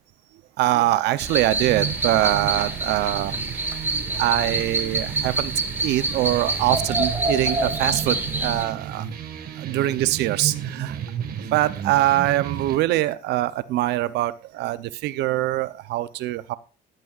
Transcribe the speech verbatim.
Uh, actually, I did, but uh, I haven't eat or often eating a fast food uh, during these years. But I am really uh, admire about uh, the figure how to how